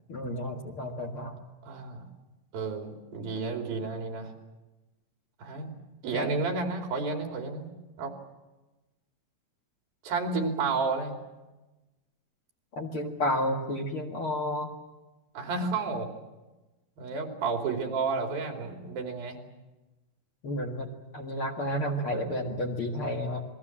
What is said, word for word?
อืมใช่สีฟ้าไฟฟ้าอ่าเออดีนะดีนะอันนี่นะอ่ะอีกอันหนึ่งแล้วกันนะขออีกอันหนึงขออีกอันหนึงเอาฉันจึงเป่าเลยอันเจ็งเปล่าคุยเพียงอออ้าวแล้วเป่าคุยเพียงอเหรอเพื่อนเป็นยังไงเหมือนมันอนุรักษ์วัฒนธรรมไทยเพื่อนดนตรีไทยครับ